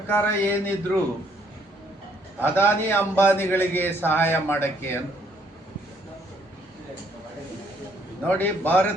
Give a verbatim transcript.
ಸರ್ಕಾರ ಏನಿದ್ರು ಅದಾನಿ ಅಂಬಾನಿಗಳಿಗೆ ಸಹಾಯ ಮಾಡಕ್ಕೆ ನೋಡಿ. ಭಾರತ